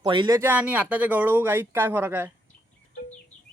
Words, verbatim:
पहिलेच्या आणि आताच्या गवळाऊ गाईत काय फरक आहे?